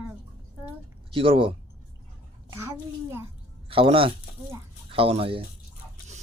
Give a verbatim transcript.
কি করবো? খাবো না, খাবো না, ইয়ে